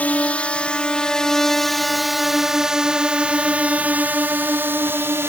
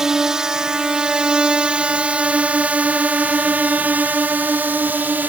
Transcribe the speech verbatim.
(no speech)